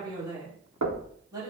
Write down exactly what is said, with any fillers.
Let